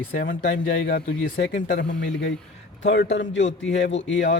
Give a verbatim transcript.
Seven time जाएगा तो ये सेकंड टर्म मिल गई। थर्ड टर्म जो होती है वो ए आर